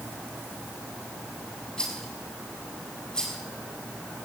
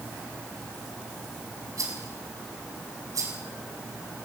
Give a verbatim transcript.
(no speech)